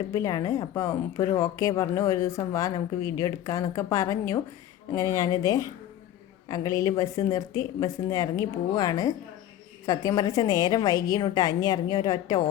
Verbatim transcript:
ാണ് അപ്പോൾ ഇപ്പോൾ ഒരു ഓക്കെ പറഞ്ഞു, ഒരു ദിവസം വാ നമുക്ക് വീഡിയോ എടുക്കാമെന്നൊക്കെ പറഞ്ഞു. അങ്ങനെ ഞാനിതേ അങ്കളിയിൽ ബസ് നിർത്തി ബസ്സിൽ നിന്ന് ഇറങ്ങി പോവുകയാണ്. സത്യം പറഞ്ഞാൽ നേരം വൈകിയാണ് കേട്ടോ. അഞ്ഞ് ഇറങ്ങി ഒരൊറ്റ